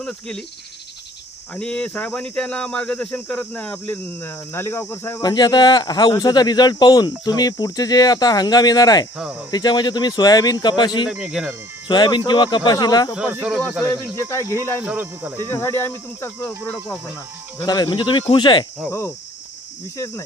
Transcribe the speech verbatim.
केली आणि साहेबांनी त्यांना मार्गदर्शन करत नाही आपले नालेगावकर साहेब. म्हणजे आता हा ऊसाचा रिझल्ट पाहून तुम्ही पुढचे जे आता हंगाम येणार आहे त्याच्यामध्ये तुम्ही सोयाबीन कपाशी सोयाबीन किंवा कपाशीला सोयाबीन जे काय घेईल आहे त्याच्यासाठी आम्ही तुमचाच प्रोडक्ट वापरणार. चालेल, म्हणजे तुम्ही खुश आहे? हो, विशेष नाही.